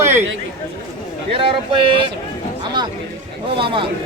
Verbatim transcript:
तेरा रुपये मामा हो मामा